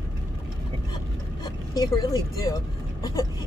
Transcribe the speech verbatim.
You really do.